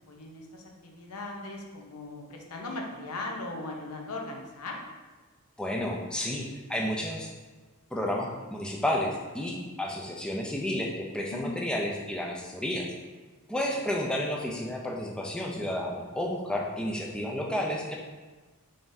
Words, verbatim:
apoyen estas actividades como prestando material o ayudando a organizar? Bueno, sí, hay muchos programas municipales y asociaciones civiles que prestan materiales y dan asesorías. Puedes preguntar en la oficina de participación ciudadana o buscar iniciativas locales